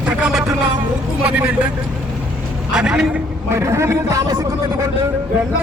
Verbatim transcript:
തക്കാൻ പറ്റുന്ന മുക്കുമതിലുണ്ട്. അതിൽ മരുഭൂമിയിൽ താമസിക്കുന്നത് കൊണ്ട് വെള്ളം